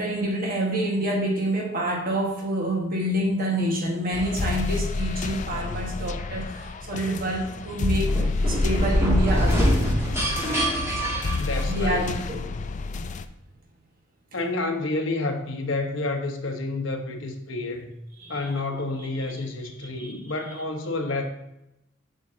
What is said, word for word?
in every India became a part of uh, building the nation. Many scientists, teaching, farmers, doctors, solid work to make stable India again. That's right. Yeah. And I'm really happy that we are discussing the British period, and not only as its history, but also a